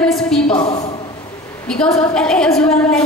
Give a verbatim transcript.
famous people because of L A as well.